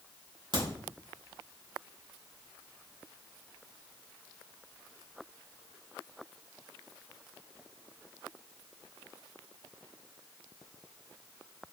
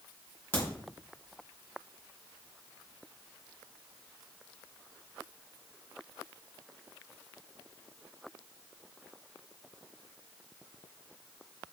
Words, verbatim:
(no speech)